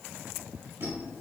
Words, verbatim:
(no speech)